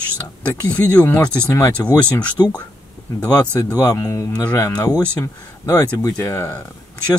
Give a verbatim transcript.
часа. Таких видео вы можете снимать восемь штук. двадцать два мы умножаем на восемь. Давайте быть честными.